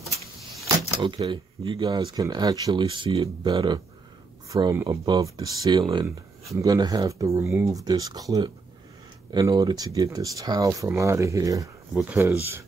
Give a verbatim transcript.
Okay, you guys can actually see it better from above the ceiling. I'm gonna have to remove this clip in order to get this towel from out of here, because